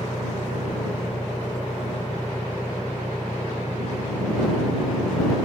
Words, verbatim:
(no speech)